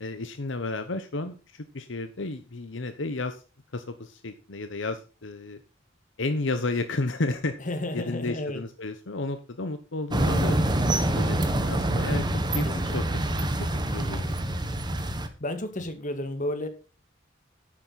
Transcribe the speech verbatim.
Eee, eşinle beraber şu an küçük bir şehirde y bir yine de yaz kasabası şeklinde ya da yaz, eee, en yaza yakın yerinde yaşadığını Evet. söylüyorsun ve o noktada mutlu olduğunu anlıyorum. Eee, evet, keyifli bir sohbetti. Çok teşekkür ediyorum. Ben çok teşekkür ederim. Böyle